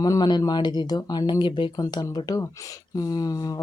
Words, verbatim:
ಅಮ್ಮನ ಮನೇಲಿ ಮಾಡಿದ್ದು ಅಣ್ಣಂಗೆ ಬೇಕು ಅಂತ ಅಂದ್ಬಿಟ್ಟು